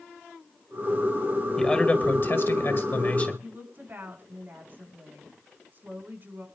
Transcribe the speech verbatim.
He uttered a protesting exclamation. He looked about in an absent way, slowly drew up